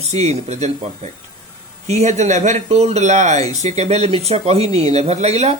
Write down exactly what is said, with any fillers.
see in present perfect. He has never told lie. ସେ କେବେ ମିଛ କହିନି, never ଲାଗିଲା